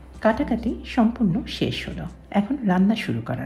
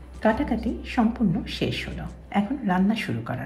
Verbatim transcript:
কাটাকাটি সম্পূর্ণ শেষ হলো। এখন রান্না শুরু করা